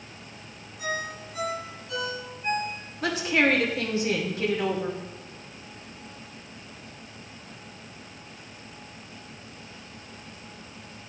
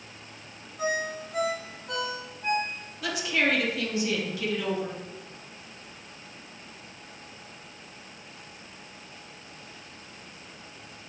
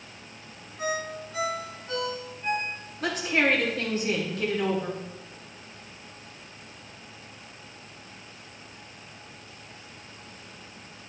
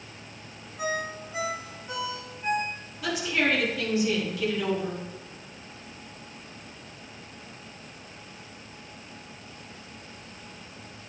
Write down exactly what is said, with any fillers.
Let's carry the things in, get it over.